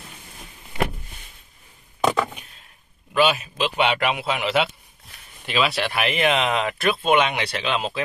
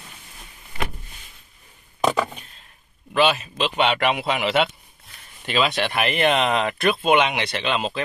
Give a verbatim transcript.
Rồi bước vào trong khoang nội thất thì các bác sẽ thấy uh, trước vô lăng này sẽ là một cái